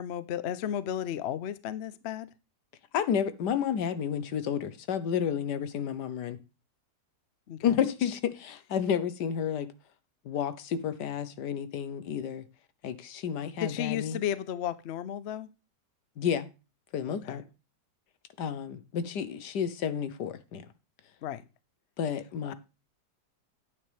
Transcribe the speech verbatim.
Mobil has her mobility always been this bad? I've never my mom had me when she was older, so I've literally never seen my mom run. M'kay. I've never seen her, like, walk super fast or anything either. Like, she might Did have she had used to me be able to walk normal, though? Yeah, for the most Okay. part. Um, but she she is seventy-four now. Right. But my